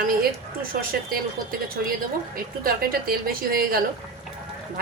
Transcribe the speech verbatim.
আমি একটু সর্ষের তেল উপর থেকে ছড়িয়ে দেবো। একটু তরকারিটা তেল বেশি হয়ে গেল।